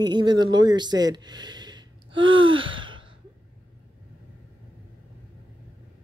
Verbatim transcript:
Even the lawyer said, oh,